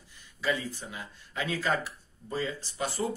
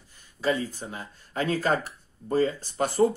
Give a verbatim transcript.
Голицына. Они как бы способствуют